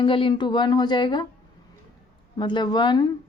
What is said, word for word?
angle into one हो जाएगा, मतलब वन